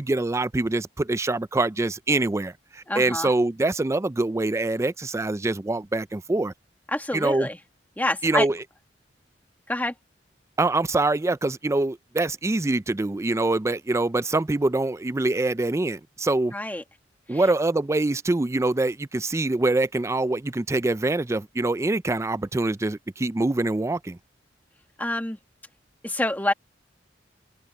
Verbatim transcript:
get a lot of people just put their shopping cart just anywhere. Uh-huh. And so that's another good way to add exercise is just walk back and forth. Absolutely. You know, yes. You know, I, go ahead. I'm sorry. Yeah. Cause you know, that's easy to do, you know, but, you know, but some people don't really add that in. So right. What are other ways too, you know, that you can see that where that can all what you can take advantage of, you know, any kind of opportunities to, to keep moving and walking. Um, so let